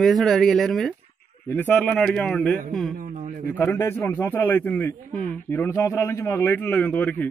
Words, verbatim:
వేసాడు అడిగెళ్ళారు మీరు ఎన్నిసార్లు అని అడిగామండి. కరెంట్ వేసి రెండు సంవత్సరాలు అవుతుంది. ఈ రెండు సంవత్సరాల నుంచి మాకు లైట్లు లేవు ఇంతవరకు.